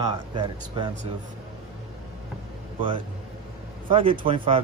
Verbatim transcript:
not that expensive, but if I get twenty-five